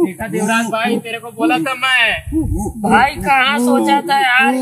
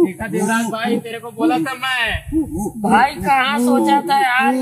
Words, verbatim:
देखा देवराज भाई, तेरे को बोला था मैं भाई, कहाँ सोचा था यार।